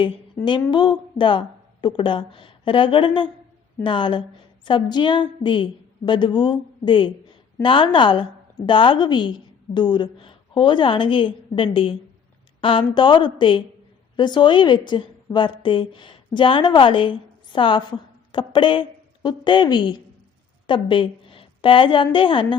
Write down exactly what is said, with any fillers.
ਨਿੰਬੂ ਦਾ ਟੁਕੜਾ ਰਗੜਨ ਨਾਲ ਸਬਜ਼ੀਆਂ ਦੀ ਬਦਬੂ ਦੇ ਨਾਲ ਨਾਲ ਦਾਗ ਵੀ ਦੂਰ ਹੋ ਜਾਣਗੇ। ਡੰਡੀ ਆਮ ਤੌਰ ਉੱਤੇ ਰਸੋਈ ਵਿੱਚ ਵਰਤੇ ਜਾਣ ਵਾਲੇ ਸਾਫ਼ ਕੱਪੜੇ ਉੱਤੇ ਵੀ ਧੱਬੇ ਪੈ ਜਾਂਦੇ ਹਨ।